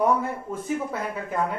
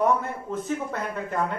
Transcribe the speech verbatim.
Form है उसी को पहन करके आना।